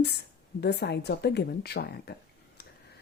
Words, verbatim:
the sides of the given triangle.